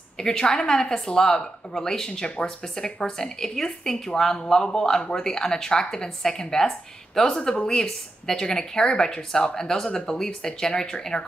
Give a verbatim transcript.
If you're trying to manifest love, a relationship, or a specific person, if you think you are unlovable, unworthy, unattractive, and second best, those are the beliefs that you're going to carry about yourself, and those are the beliefs that generate your inner